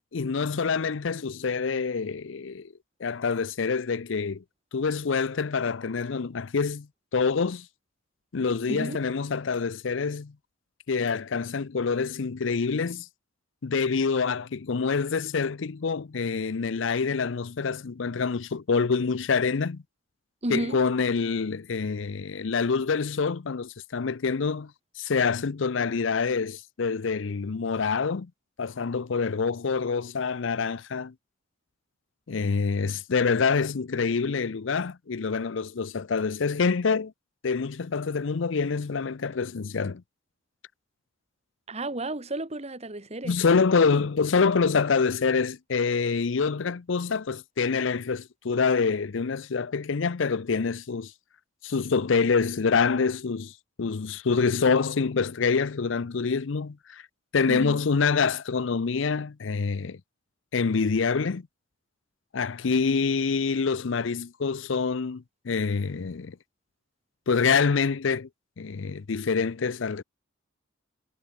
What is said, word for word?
Y no solamente sucede atardeceres de que tuve suerte para tenerlo. Aquí es todos los días Ujú. tenemos atardeceres que alcanzan colores increíbles debido a que como es desértico, eh, en el aire, la atmósfera se encuentra mucho polvo y mucha arena que Ujú. con el, eh, la luz del sol, cuando se está metiendo, se hacen tonalidades desde el morado, pasando por el rojo, rosa, naranja. Eh, es, de verdad es increíble el lugar y lo, bueno, los, los atardeceres. Gente de muchas partes del mundo viene solamente a presenciarlo. Ah, wow, solo por los atardeceres. Solo por, solo por los atardeceres. Eh, y otra cosa, pues tiene la infraestructura de, de una ciudad pequeña, pero tiene sus, sus hoteles grandes, sus, sus, sus resorts cinco estrellas, su gran turismo. Ujú. Tenemos una gastronomía eh, envidiable. Aquí los mariscos son eh, pues realmente eh, diferentes al